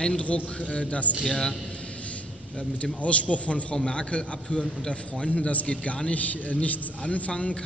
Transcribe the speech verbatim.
Eindruck, dass er mit dem Ausspruch von Frau Merkel abhören unter Freunden, das geht gar nicht, nichts anfangen kann.